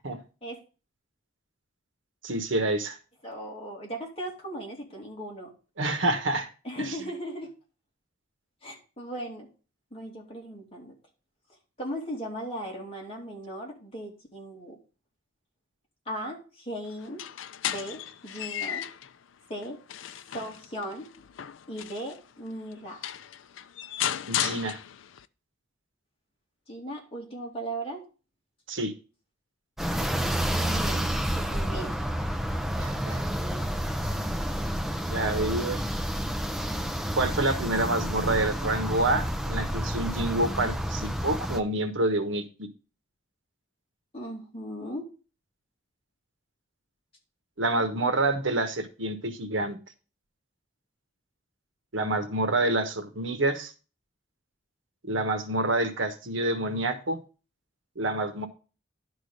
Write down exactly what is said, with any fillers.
Sí, sí era eso. Eso, ya gasté dos comodines y tú ninguno. Bueno, voy yo preguntándote. ¿Cómo se llama la hermana menor de Jinwoo? A. Hein, B. Gina, C. Sohyun y D. Mira. Gina. Gina, última palabra. Sí. La de... ¿Cuál fue la primera mazmorra del rango A en la que Sun Jinwoo participó como miembro de un equipo? Uh-huh. La mazmorra de la serpiente gigante, la mazmorra de las hormigas, la mazmorra del castillo demoníaco, la mazmorra